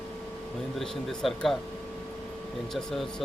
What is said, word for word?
महेंद्र शिंदे सरकार यांच्यासह